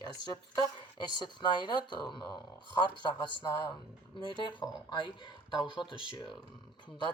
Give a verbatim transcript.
აზრებს და ესეთნაირად ხართ რაღაცნაირი ხო აი დავუშვათ თუნდაც